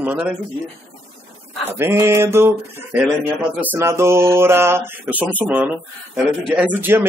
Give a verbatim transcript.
Manda ela judia. Tá vendo? Ela é minha patrocinadora. Eu sou muçulmano. Ela é judia. É judia mesmo.